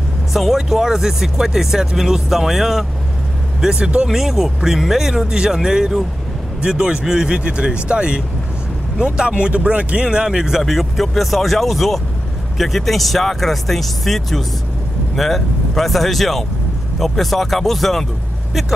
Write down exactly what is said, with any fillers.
São oito horas e cinquenta e sete minutos da manhã desse domingo, primeiro de janeiro de dois mil e vinte e três. Tá aí. Não tá muito branquinho, né, amigos e amigas? Porque o pessoal já usou. Porque aqui tem chácaras, tem sítios, né, para essa região. Então o pessoal acaba usando.